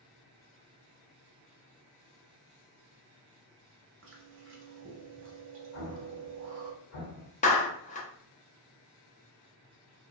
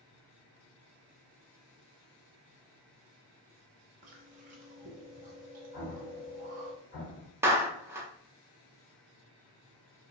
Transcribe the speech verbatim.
(no speech)